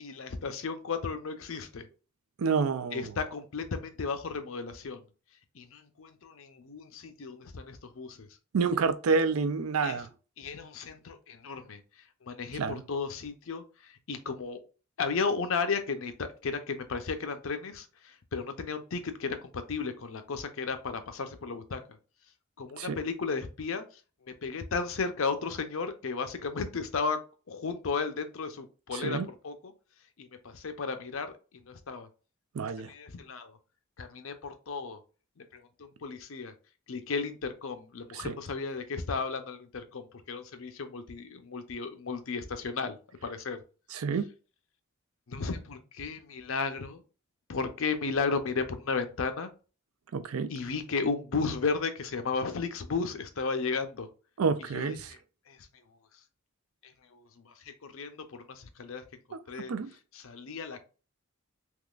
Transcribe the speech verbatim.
y la estación cuatro no existe. No. Está completamente bajo remodelación y no encuentro ningún sitio donde están estos buses. Ni un cartel, ni nada. Es, y era un centro enorme. Manejé claro. por todo sitio y como había una área que, que, era, que me parecía que eran trenes, pero no tenía un ticket que era compatible con la cosa que era para pasarse por la butaca. Como una sí. película de espía, me pegué tan cerca a otro señor que básicamente estaba junto a él dentro de su polera sí. por poco y me pasé para mirar y no estaba. Vaya. Caminé de ese lado, caminé por todo, le pregunté a un policía, cliqué el intercom, la mujer sí. no sabía de qué estaba hablando el intercom porque era un servicio multi, multi, multiestacional, al parecer. Sí. No sé por qué milagro, por qué milagro miré por una ventana okay. y vi que un bus verde que se llamaba Flixbus estaba llegando. Ok. Y dije, es mi bus, es mi bus. Bajé corriendo por unas escaleras que encontré, ah, pero... salí a la